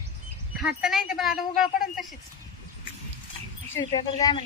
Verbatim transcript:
खात नाही ते, पण आता उगाळ पडेल तशीच. शिरप्याकडे जाय म्हणे.